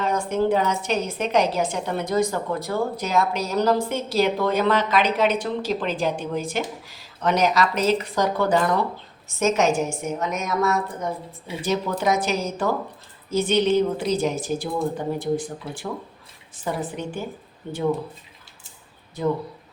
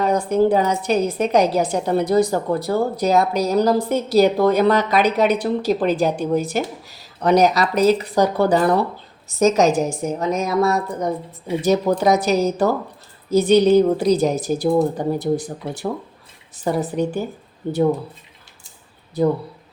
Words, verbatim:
સિંગદાણા છે એ શેકાઈ ગયા છે, તમે જોઈ શકો છો। જે આપણે એમનેમ શેકીએ તો એમાં કાળી કાળી ચૂમકી પડી જતી હોય છે અને આપણે એક સરખો દાણો શેકાઈ જાય છે અને આમાં જે ફોતરા છે એ તો ઇઝીલી ઉતરી જાય છે। જુઓ, તમે જોઈ શકો છો સરસ રીતે, જુઓ જુઓ।